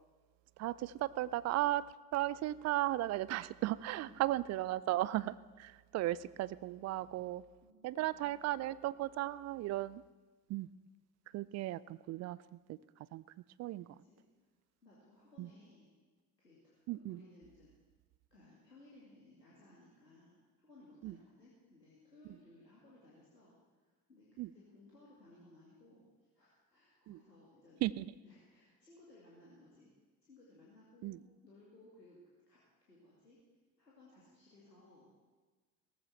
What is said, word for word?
다 같이 수다 떨다가 아 들어가기 싫다 하다가 이제 다시 또 학원 들어가서 또 열 시까지 공부하고 얘들아 잘 가 내일 또 보자 이런 음, 그게 약간 고등학생 때 가장 큰 추억인 것 같아. 나도 음, 학원에 그 음, 음, 우리는 이제 그러니까 평일에는 이제 야자하니까 학원을 못 음, 다녔거든. 근데 토요일 음, 일요일에 학원을 다녔어. 근데 음. 그때 공부하러 다닌 건 아니고 음. 거기서 이제 친구들 만나는 거지. 친구들 만나고 음. 놀고 그리고 그, 가, 그 뭐지? 학원 자습실에서